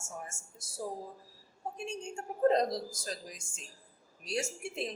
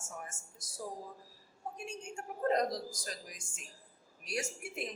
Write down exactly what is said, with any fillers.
relação a essa pessoa, porque ninguém está procurando o seu adoecer. Mesmo que tenha